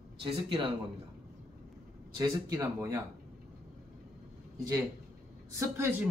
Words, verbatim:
제습기라는 겁니다. 제습기란 뭐냐? 이제 습해지면